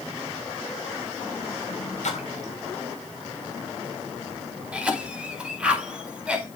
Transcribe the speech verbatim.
(no speech)